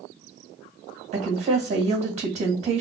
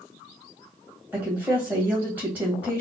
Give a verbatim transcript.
I confess I yielded to temptation